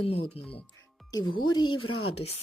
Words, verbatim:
один одному і в горі, і в радості.